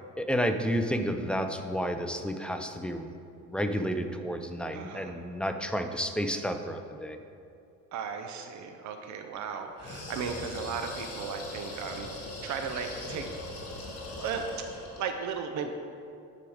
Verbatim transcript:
And I do think that that's why the sleep has to be regulated towards night and not trying to space it out throughout the day. I see. Okay, wow. I mean, because a lot of people, I think, um, try to like take, uh, like little maybe